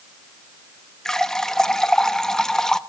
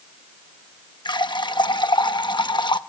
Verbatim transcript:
(no speech)